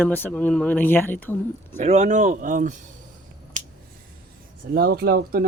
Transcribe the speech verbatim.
Masamang mga nangyari to. Pero ano, um, sa lawak-lawak to na